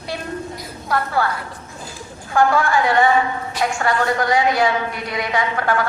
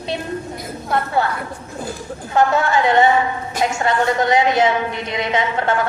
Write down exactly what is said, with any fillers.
Fatwa. Fatwa adalah ekstrakurikuler yang didirikan pertama